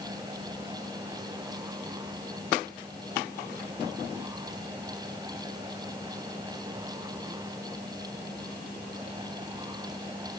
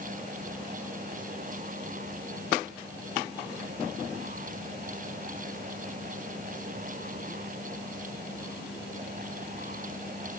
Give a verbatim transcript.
(no speech)